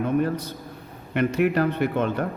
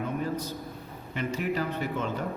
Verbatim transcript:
polynomials, and three terms we call the